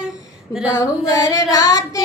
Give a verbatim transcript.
रहूंगा रे रात